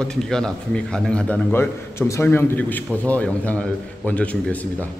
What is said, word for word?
버팅기관 납품이 가능하다는 걸 좀 설명드리고 싶어서 영상을 먼저 준비했습니다.